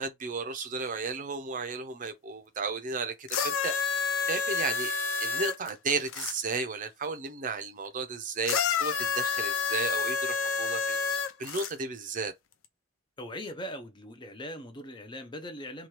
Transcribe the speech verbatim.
هل بيورّثوا ده لعيالهم وعيالهم هيبقوا متعوّدين على كده، فأنت تعمل يعني نقطع الدايرة دي إزاي والّا نحاول نمنع الموضوع ده إزاي، الحكومة تتدخّل إزاي أو إيه دور الحكومة في ال في النقطة دي بالذات؟ توعية بقى وال والإعلام ودور الإعلام، بدل الإعلام